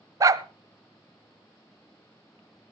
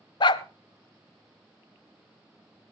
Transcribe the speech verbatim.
(no speech)